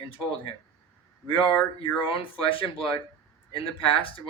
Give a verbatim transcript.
and told him, "We are your own flesh and blood. In the past,